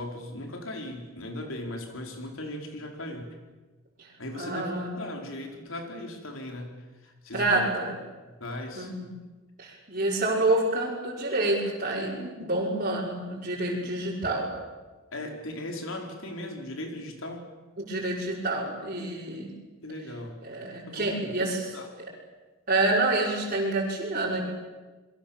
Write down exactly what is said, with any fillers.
Nunca caí, ainda bem, mas conheço muita gente que já caiu. Aí você tem que Ah, tratar, o direito trata isso também, né? Esses golpes trata. digitais. Uhum. E esse é o novo campo do direito, tá aí bombando, o direito digital. É, tem é esse nome que tem mesmo, direito digital? O direito digital. E Que legal. Não é, sabia quem. E não. as, é, não, e a gente está engatinhando,